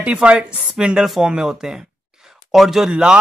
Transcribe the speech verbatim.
Stratified spindle form में होते हैं। और जो लास्ट